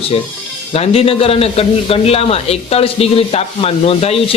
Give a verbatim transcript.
છે। ગાંધીનગર અને કંડલામાં એકતાલીસ ડિગ્રી તાપમાન નોંધાયું છે।